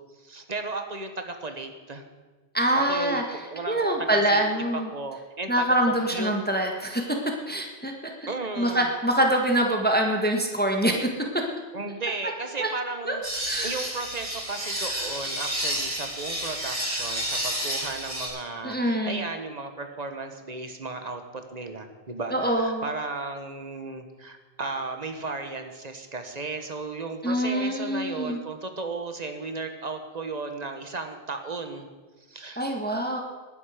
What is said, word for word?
Pero ako yung taga-collate. Ako yung Ah, yun walang naman pala taga-city 'no, ako and nakakaramdam siya taga-commute. ng threat. Baka Mm. baka daw binababaan mo daw yung score niya. Hindi, kasi parang yung proseso kasi doon actually sa buong production, sa pagkuha ng mga Mm. ayan, yung mga performance based mga output nila, 'di ba? Oo. Parang, ah, may variances kasi. So yung proseso na yun Hmm. kung tutuusin winork out ko yun ng isang taon. Ay wow.